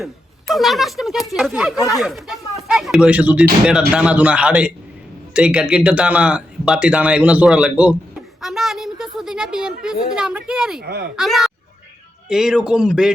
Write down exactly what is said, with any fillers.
বয়সে যদি বেড়ার দানা দুনা হাড়ে তো এই গ্যাটগেটটা দানা বাতি দানা এগুলো জোড়া লাগবো। আমরা আনিমিত সুদিনা বিএমপি সুদিনা আমরা কি আরি আমরা এইরকম বেড